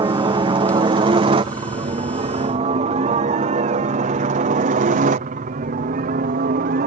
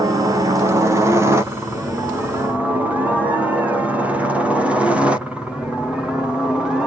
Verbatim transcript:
(no speech)